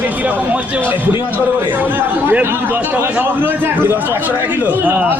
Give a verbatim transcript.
কিরকম হচ্ছে দশ টাকা দশ টাকা একশো টাকা কিলো।